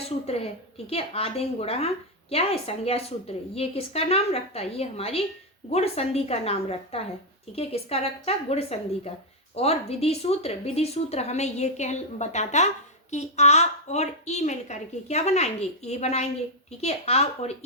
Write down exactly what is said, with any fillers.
सूत्र है, ठीक है। आदेन गुणः क्या है, संज्ञा सूत्र। ये किसका नाम रखता है, ये हमारी गुण संधि का नाम रखता है, ठीक है। किसका रखता, गुण संधि का। और विधि सूत्र, विधि सूत्र हमें ये कह बताता कि आ और ई मिल करके क्या बनाएंगे, ए बनाएंगे, ठीक है। आ और